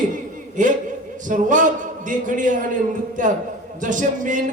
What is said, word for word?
एक सर्वात देखणी आणि नृत्यात जसे मेन